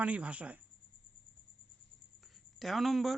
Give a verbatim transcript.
জাপানি ভাষায়। তেরো নম্বর